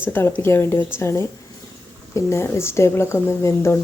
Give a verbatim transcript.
തിളപ്പിക്കാൻ വേണ്ടി വെച്ചാണ്. പിന്നെ വെജിറ്റബിളൊക്കെ ഒന്ന് വെന്തുകൊണ്ട്